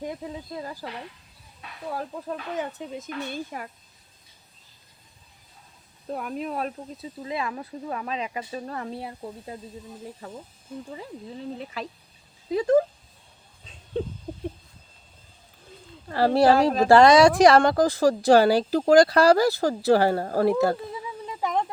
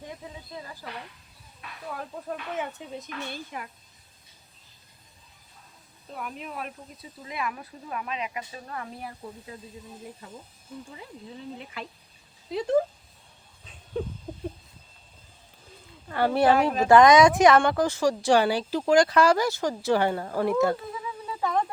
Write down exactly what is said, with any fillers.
খেয়ে ফেলেছে এরা সবাই, তো অল্প স্বল্পই আছে, বেশি নেই শাক। তো আমিও অল্প কিছু তুলে, আমার শুধু আমার একার জন্য, আমি আর কবিতা দুজনে মিলে খাবো। তুই তোরে দুজনে মিলে খাই, তুইও তুই। আমি আমি দাঁড়ায় আছি, আমাকেও সহ্য হয় না, একটু করে খাওয়াবে, সহ্য হয় না অনিতা।